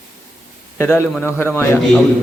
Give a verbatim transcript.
ഏതായാലും മനോഹരമായ